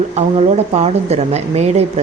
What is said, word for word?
அவங்களோட பாடும் திறமை, மேடை